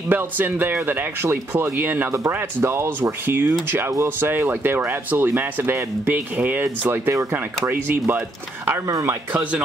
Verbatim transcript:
belts in there that actually plug in. Now, the Bratz dolls were huge, I will say. Like, they were absolutely massive. They had big heads. Like, they were kind of crazy, but I remember my cousin